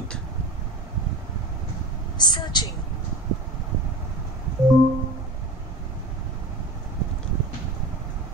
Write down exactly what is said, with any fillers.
Searching.